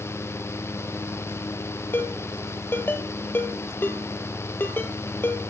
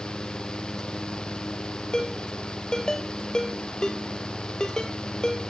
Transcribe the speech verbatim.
(no speech)